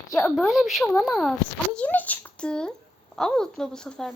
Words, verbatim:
Ya böyle bir şey olamaz. Ama yine çıktı. Outlaw bu sefer.